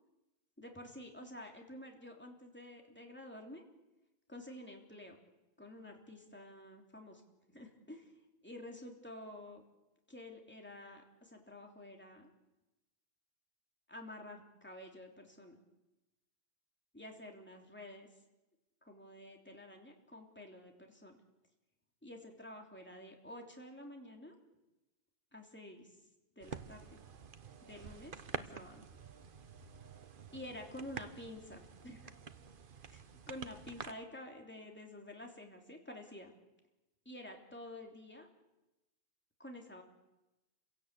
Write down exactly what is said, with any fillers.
De por sí, o sea, el primer, yo antes de, de graduarme, conseguí un empleo con un artista famoso. Y resultó que él era, o sea, trabajo era amarrar cabello de persona y hacer unas redes como de telaraña con pelo de persona. Y ese trabajo era de ocho de la mañana a seis de la tarde, de lunes a sábado. Y era con una pinza, con una pinza de, cabe- de, de esos de las cejas, ¿sí? Parecía. Y era todo el día con esa.